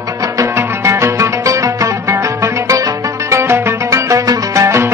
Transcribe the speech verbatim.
(no speech)